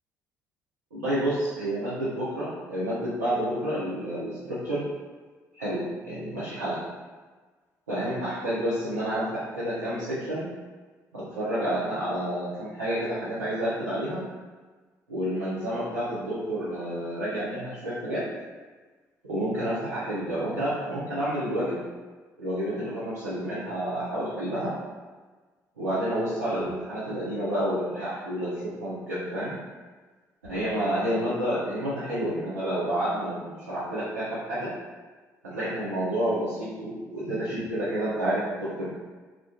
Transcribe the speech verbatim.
والله بص، هي مادة بكرة آه، مادة بعد بكرة الاستراكشر حلوة يعني ماشي حالها. فاهم؟ هحتاج بس ان انا هفتح كده كام سيكشن، اتفرج على كام على كام حاجة كده، حاجات عايز اكد عليها. والملزمة بتاعت الدكتور راجع منها شوية حاجات. وممكن افتح احل بقى، ممكن أفتح ممكن اعمل الواجب، الواجبات اللي كنا مسلمينها احاول احلها. وبعدين ابص على الامتحانات القديمة بقى، ولو ليها حلول اشوفها وكده. فاهم؟ هي ما هي المادة هي مادة حلوة يعني. انا لو قعدنا وشرحت لك فيها كام حاجة، هتلاقي ان الموضوع بسيط و- والداتا شيت كده كده انت عارف الدكتور